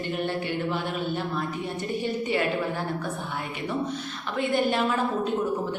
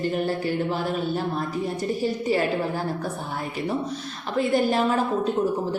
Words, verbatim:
ചെടികളിലെ കേടുപാടുകളെല്ലാം മാറ്റി ആ ചെടി ഹെൽത്തി ആയിട്ട് വളരാനൊക്കെ സഹായിക്കുന്നു. അപ്പോൾ ഇതെല്ലാം കൂടെ കൂട്ടി കൊടുക്കുമ്പോൾ